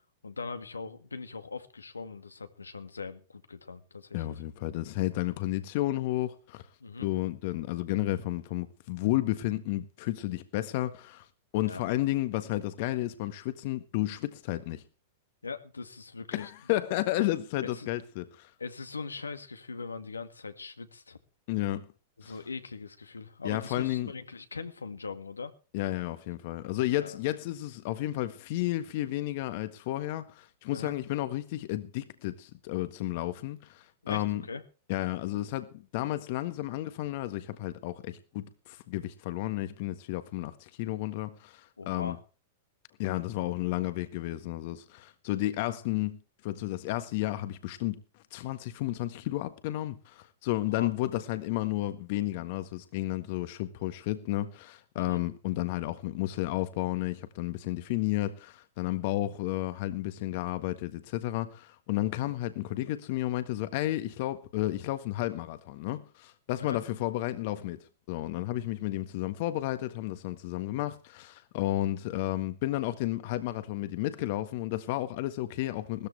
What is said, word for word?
Und dann habe ich auch, bin ich auch oft geschwommen und das hat mir schon sehr gut getan, Ja, auf tatsächlich. jeden Fall. Das hält deine Kondition hoch. Mhm. Du, dann, also generell vom, vom Wohlbefinden fühlst du dich besser. Und vor Ja. allen Dingen, was halt das Geile ist beim Schwitzen, du schwitzt halt nicht. Ja, das ist wirklich, Das ist halt das es, Geilste. es ist so ein scheiß Gefühl, wenn man die ganze Zeit schwitzt. Ja. So ekliges Gefühl. Aber Ja, das vor allen müsstest du Dingen, eigentlich kennen vom Joggen, oder? ja, ja, auf jeden Fall. Also jetzt, Ja. jetzt ist es auf jeden Fall viel, viel weniger als vorher. Ich muss sagen, Mhm. ich bin auch richtig addicted äh, zum Laufen. Echt? Ähm, Okay. ja, ja, also es hat damals langsam angefangen, ne? Also ich habe halt auch echt gut F- Gewicht verloren, ne? Ich bin jetzt wieder auf fünfundachtzig Kilo runter. Ähm, Oha. ja, das war auch ein langer Weg gewesen. Also es, so die ersten, ich würde so das erste Jahr habe ich bestimmt zwanzig, fünfundzwanzig Kilo abgenommen. So, und dann Oha. wurde das halt immer nur weniger, ne? Also es ging dann so Schritt pro Schritt, ne? Mhm. Ähm, und dann halt auch mit Muskelaufbau, ne? Ich habe dann ein bisschen definiert, dann am Bauch äh, halt ein bisschen gearbeitet, et cetera. Und dann kam halt ein Kollege zu mir und meinte so, ey, ich glaub, äh, ich laufe einen Halbmarathon, ne? Lass mal dafür Aha. vorbereiten, lauf mit. So, und dann habe ich mich mit ihm zusammen vorbereitet, haben das dann zusammen gemacht. Und ähm, bin dann auch den Halbmarathon mit ihm mitgelaufen und das war auch alles okay, auch mit